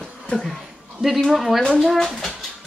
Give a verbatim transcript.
Okay. Did you want more than that?